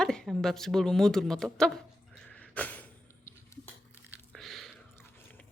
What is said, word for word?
আরে আমি ভাবছি বলবো মধুর মতো। তো